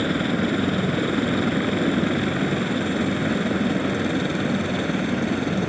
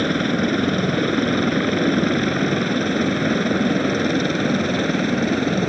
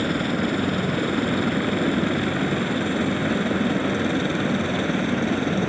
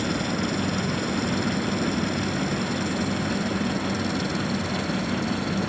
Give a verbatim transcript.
(no speech)